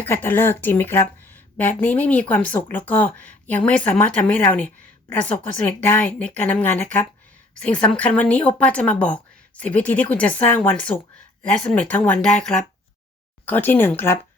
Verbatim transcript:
คัตฤกษ์จริงไหมครับแบบนี้ไม่มีความสุขแล้วก็ยังไม่สามารถทำให้เราเนี่ยประสบความสำเร็จได้ในการทำงานนะครับสิ่งสำคัญวันนี้โอป้าจะมาบอกสิบวิธีที่คุณจะสร้างวันสุขและสำเร็จทั้งวันได้ครับข้อที่หนึ่งครับ